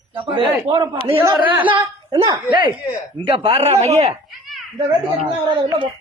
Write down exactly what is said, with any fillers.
போறப்பா. நீ என்ன இங்க பாடுறா மைய. இந்த வேட்டுக்கு வராத, வெளில போ.